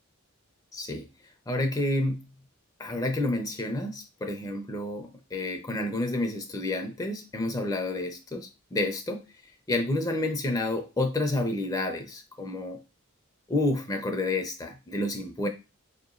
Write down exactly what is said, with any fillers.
Sí. Ahora que ahora que lo mencionas, por ejemplo, eh, con algunos de mis estudiantes hemos hablado de estos de esto, y algunos han mencionado otras habilidades como, uf, me acordé de esta, de los impuestos.